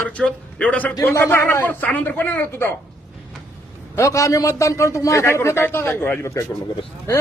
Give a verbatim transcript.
शोध एवढा सगळं नंतर कोण येणार तुझा हो का आम्ही मतदान करू तुम्हाला काय करू काय करू अजिबात काय करू नको